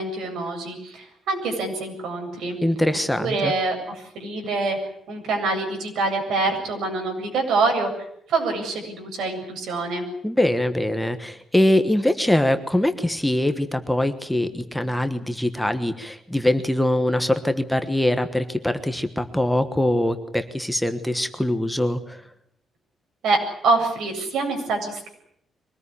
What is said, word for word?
emoji, anche senza incontri. Interessante. Oppure offrire un canale digitale aperto ma non obbligatorio favorisce fiducia e inclusione. Bene, bene. E invece com'è che si evita poi che i canali digitali diventino una sorta di barriera per chi partecipa poco o per chi si sente escluso? Beh, offri sia messaggi